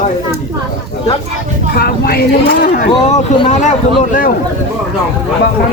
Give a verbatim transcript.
ข่าวใหม่เลยนะโอ้ขึ้นมาแล้วขึ้นรถแล้ว